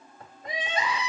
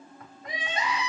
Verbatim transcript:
(no speech)